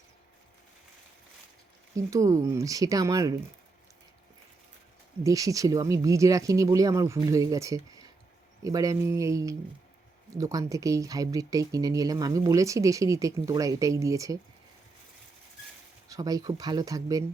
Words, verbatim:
কিন্তু সেটা আমার দেশি ছিল, আমি বীজ রাখিনি বলে আমার ভুল হয়ে গেছে। এবারে আমি এই দোকান থেকে এই হাইব্রিডটাই কিনে নিয়ে এলাম। আমি বলেছি দেশি দিতে, কিন্তু ওরা এটাই দিয়েছে। সবাই খুব ভালো থাকবেন।